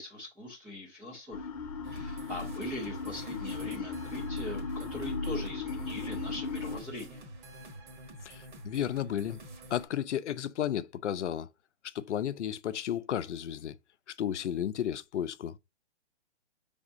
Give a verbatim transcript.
в искусстве и философии. А были ли в последнее время открытия, которые тоже изменили наше мировоззрение? Верно были. Открытие экзопланет показало, что планеты есть почти у каждой звезды, что усилило интерес к поиску.